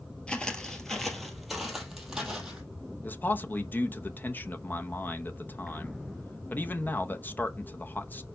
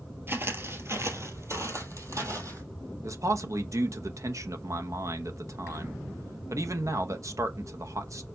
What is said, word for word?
It's possibly due to the tension of my mind at the time, but even now that start into the hot